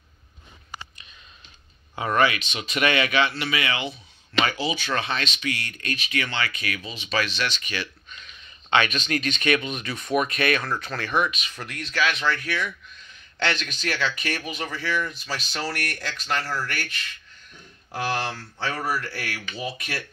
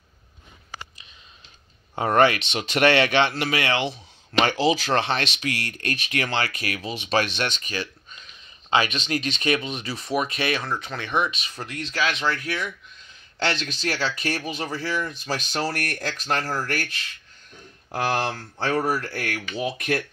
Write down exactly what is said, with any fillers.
Alright, so today I got in the mail my ultra high speed H D M I cables by Zeskit. I just need these cables to do four K, one hundred twenty hertz for these guys right here. As you can see, I got cables over here. It's my Sony X nine hundred H. Um, I ordered a wall kit